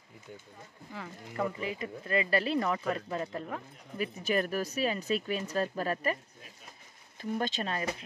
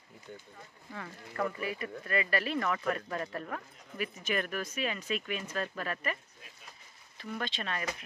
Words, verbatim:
ಹಾಂ complete ಥ್ರೆಡ್ಡಲ್ಲಿ not work ಬರುತ್ತಲ್ವ, with zardozi and sequence work ಬರುತ್ತೆ. ತುಂಬ ಚೆನ್ನಾಗಿದೆ.